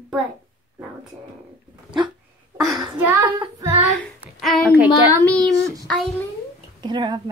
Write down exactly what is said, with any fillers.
But mountain. Jump uh, and okay, Mommy get, Island. Get her off my